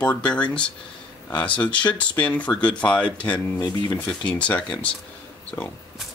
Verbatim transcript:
board bearings. Uh, so it should spin for a good five, ten, maybe even fifteen seconds. So